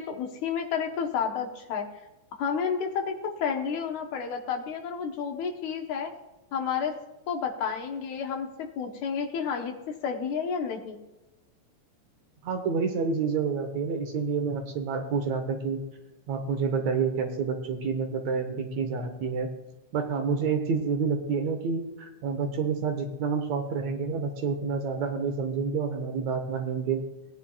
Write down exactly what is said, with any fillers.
तो उसी में करे तो ज्यादा अच्छा है। हमें उनके साथ एक तो फ्रेंडली होना पड़ेगा, तभी अगर वो जो भी चीज है हमारे को बताएंगे, हमसे पूछेंगे कि हाँ ये चीज सही है या नहीं। हाँ, तो वही सारी चीजें हो जाती है ना, इसीलिए मैं आपसे बात पूछ रहा था कि आप मुझे बताइए कैसे बच्चों की मतलब पेरेंटिंग की जाती है। बट हाँ, मुझे एक चीज ये भी लगती है ना कि अ, बच्चों के साथ जितना हम सॉफ्ट रहेंगे ना, बच्चे उतना ज्यादा हमें समझेंगे और हमारी बात मानेंगे।